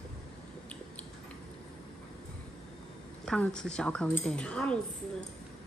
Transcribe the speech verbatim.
汤匙小口一点。汤匙。